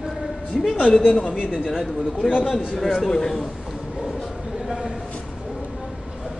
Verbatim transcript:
地面が揺れてるのが見えてるんじゃないと思うので、これが単に振動してる。